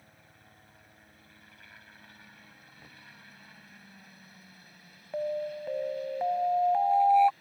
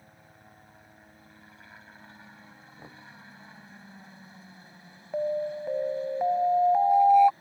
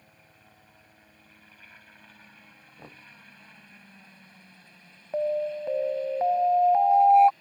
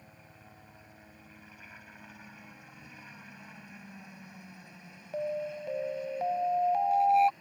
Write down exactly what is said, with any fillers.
(no speech)